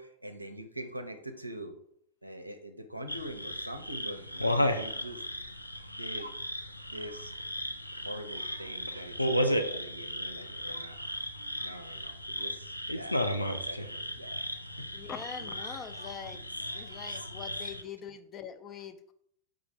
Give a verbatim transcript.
and then you can connect it to uh, The Conjuring or something. But why? It just did this horrible thing. Like, what was it? Like, no, no, no. It was, it's yeah, not a monster. Yeah, no, it's like it's like what they did with the with